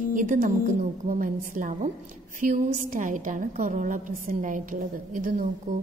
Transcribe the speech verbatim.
ഇത് നമുക്ക് നോക്കുമ്പോൾ മനസ്സിലാവും ഫ്യൂസ്ഡ് ആയിട്ടാണ് കൊറോള പ്രസന്റ് ആയിട്ടുള്ളത്. ഇത് നോക്കൂ,